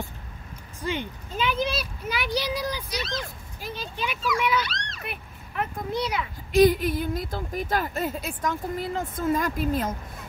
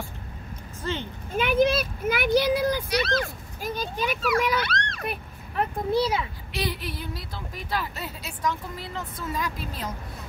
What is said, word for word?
Sí. Nadie, nadie en los circos quiere comer a, a comida. Y, y Unito y Pita eh, están comiendo su Happy Meal.